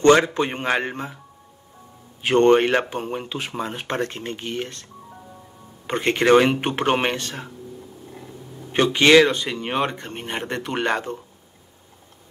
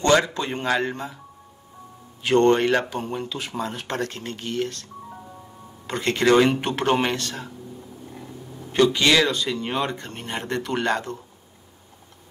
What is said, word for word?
cuerpo y un alma, yo hoy la pongo en tus manos para que me guíes, porque creo en tu promesa. Yo quiero, Señor, caminar de tu lado.